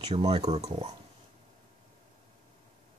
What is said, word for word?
your microcoil.